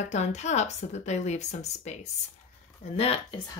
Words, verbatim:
on top so that they leave some space. And that is how